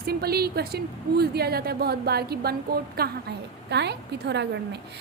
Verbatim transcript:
Simply question पूछ दिया जाता है बहुत बार कि बनकोट कहाँ है, कहाँ है, पिथौरागढ़ में।